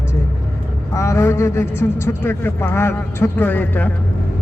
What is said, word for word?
আর ওই যে দেখছেন ছোট্ট একটা পাহাড়, ছোট্ট এটা